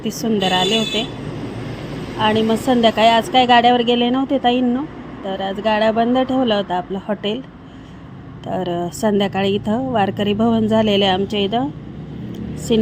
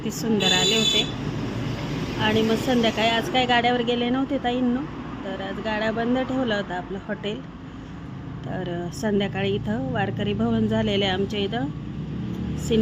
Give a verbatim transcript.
ते सुंदर आले होते. आणि मग संध्याकाळी आज काय गाड्यावर गेले नव्हते ताईंनो, तर आज गाड्या बंद ठेवलं होतं आपलं हॉटेल. तर संध्याकाळी इथं वारकरी भवन झालेलं आहे आमच्या इथं.